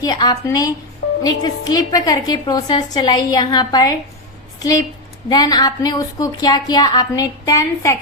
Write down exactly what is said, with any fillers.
कि आपने एक स्लिप करके प्रोसेस चलाई यहाँ पर स्लिप, देन आपने उसको क्या किया, आपने टेन सेकेंड